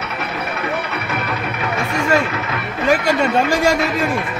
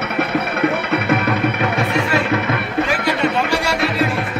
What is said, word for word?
This is like, like a